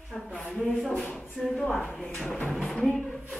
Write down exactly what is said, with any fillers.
あとは冷蔵庫、ツードアの冷蔵庫ですね。